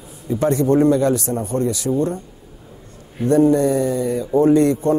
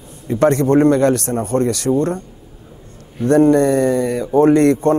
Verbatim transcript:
Υπάρχει πολύ μεγάλη στεναχώρια σίγουρα. Δεν, ε, όλη η εικόνα